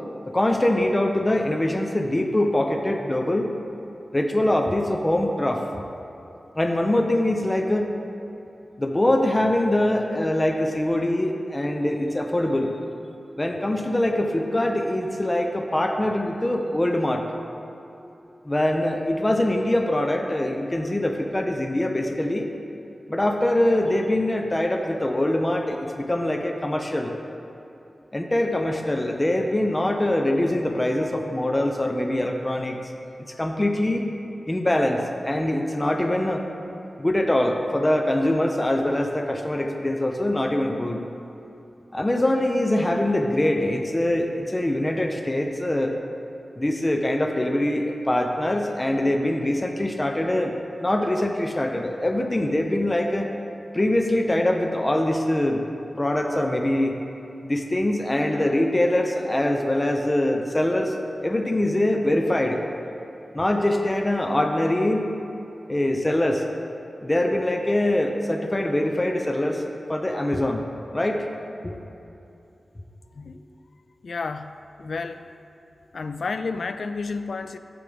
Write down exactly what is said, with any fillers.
The constant need out the innovations deep pocketed global ritual of this home turf. And one more thing is like uh, the both having the uh, like the C O D and it's affordable. When it comes to the like a Flipkart, it's like a partner with the Worldmart. When it was an India product, uh, you can see the Flipkart is India basically, but after uh, they've been uh, tied up with the Worldmart, it's become like a commercial, entire commercial. They've been not uh, reducing the prices of models or maybe electronics. It's completely in balance and it's not even uh, good at all for the consumers as well as the customer experience also not even good. Amazon is having the great, it's a, it's a United States uh, this uh, kind of delivery partners, and they've been recently started, uh, not recently started, everything they've been like uh, previously tied up with all these uh, products or maybe these things, and the retailers as well as uh, sellers, everything is uh, verified, not just an uh, ordinary uh, sellers. They are been like a certified verified sellers for the Amazon, right? Yeah, well, and finally, my conclusion points